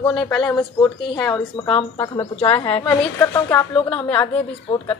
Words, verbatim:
लोगों ने पहले हमें सपोर्ट की है और इस मकाम तक हमें पहुंचाया है। मैं उम्मीद करता हूँ कि आप लोग ना हमें आगे भी सपोर्ट करते